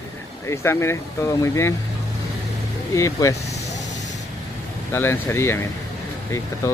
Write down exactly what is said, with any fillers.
Ahí está, miren, todo muy bien. Y pues la lencería, miren, ahí está todo.